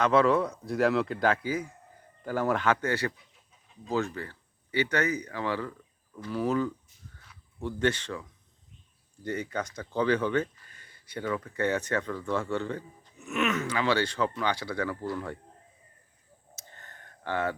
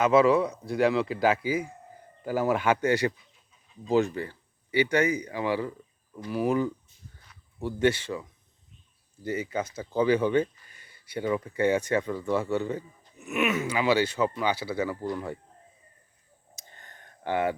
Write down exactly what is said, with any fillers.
আবারও যদি আমি ওকে ডাকি তাহলে আমার হাতে এসে বসবে। এটাই আমার মূল উদ্দেশ্য, যে এই কাজটা কবে হবে সেটার অপেক্ষায় আছে। আপনারা দোয়া করবেন আমার এই স্বপ্ন আশাটা যেন পূরণ হয়। আর